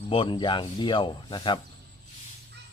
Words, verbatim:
บนอย่างเดียวนะครับ